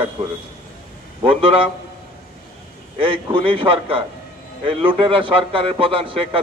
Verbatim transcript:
করেছে। বন্ধুরা, এই খুনি সরকার, এই লুটেরা সরকারের প্রধান শেখ